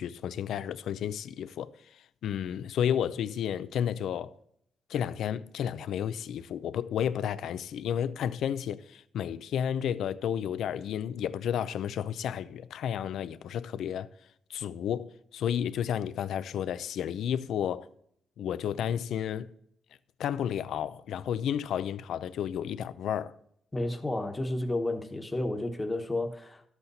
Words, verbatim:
去重新开始，重新洗衣服。嗯，所以我最近真的就这两天这两天没有洗衣服，我不我也不太敢洗，因为看天气，每天这个都有点儿阴，也不知道什么时候下雨，太阳呢也不是特别足，所以就像你刚才说的，洗了衣服我就担心干不了，然后阴潮阴潮的就有一点儿味儿。没错啊，就是这个问题，所以我就觉得说，